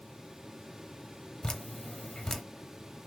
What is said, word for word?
(no speech)